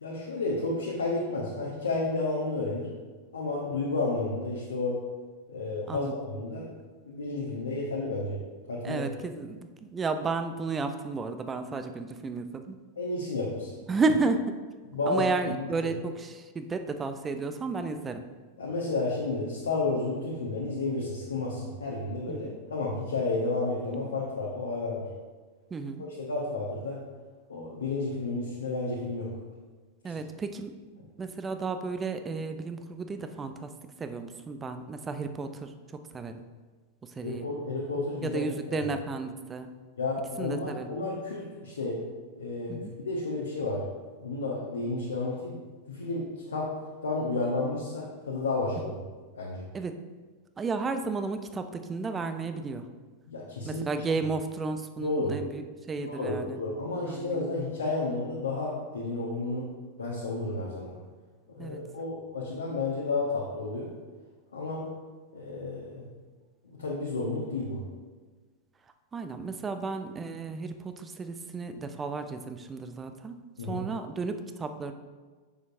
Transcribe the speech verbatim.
Ya şöyle çok bir şey kaybetmez. Ha, hikayenin devamını öğrenir. Ama duygu anlamında işte o e, haz Anladım. anlamında birinci filmde yeterli bence. Katılıyorum. Evet, kesin. Ya ben bunu yaptım bu arada. Ben sadece birinci filmi izledim. En iyisini yapmışsın. Ama Vallahi eğer böyle çok şiddetle tavsiye ediyorsan ben izlerim. ya mesela şimdi Star Wars'un bütün filmlerini izleyebilirsin. Sıkılmazsın. Her birinde böyle. Tamam hikayeye devam ediyor ama farklı farklı olaylar var. Hı hı. Ama işte Godfather'da o birinci filmin üstünde bence film yok. Evet, peki mesela daha böyle e, bilim kurgu değil de fantastik seviyor musun? Ben mesela Harry Potter çok severim bu Harry, seriyi. Po- Harry Potter Ya da güzel. Yüzüklerin Efendisi. Ya İkisini de onlar severim. onlar kült işte Hı e, hı. bir de şöyle bir şey var. Bunu da değinmişken anlatayım. Bir film kitaptan uyarlanmışsa tadı daha başka oluyor bence. Evet. Ya her zaman ama kitaptakini de vermeyebiliyor. Ya Mesela kesinlikle Game of Thrones bunun doğru. en büyük şeyidir Doğru, yani. doğru. Ama işte en azından hikaye anlamında daha derin olduğunu ben savunurum her zaman. Ee, Evet. O açıdan bence daha tatlı oluyor. Ama e, bu tabii bir zorunluluk değil bu. Aynen. Mesela ben e, Harry Potter serisini defalarca izlemişimdir zaten. Hı hı. Sonra dönüp kitapları